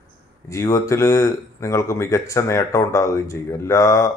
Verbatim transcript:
ജീവിതത്തിൽ നിങ്ങൾക്ക് മികച്ച നേട്ടം ഉണ്ടാകുകയും ചെയ്യും. എല്ലാ